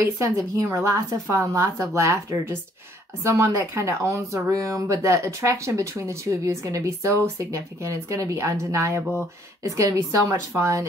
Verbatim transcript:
Great sense of humor, lots of fun, lots of laughter, just someone that kind of owns the room, but the attraction between the two of you is going to be so significant. It's going to be undeniable. It's going to be so much fun.